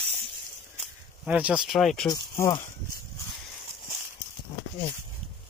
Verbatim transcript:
Let's just try to. Oh. Okay.